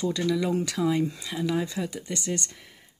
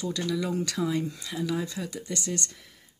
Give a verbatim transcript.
in a long time, and I've heard that this is